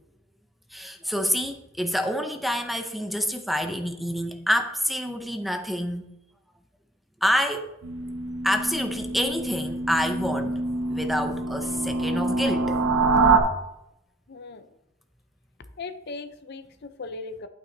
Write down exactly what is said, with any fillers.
So, see, it's the only time I feel justified in eating absolutely nothing. I absolutely anything I want without a second of guilt. Hmm. It takes weeks to fully recover.